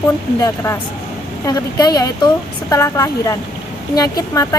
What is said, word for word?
maupun benda keras. Yang ketiga yaitu setelah kelahiran, penyakit mata